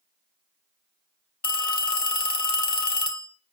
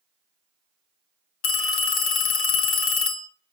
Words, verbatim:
(no speech)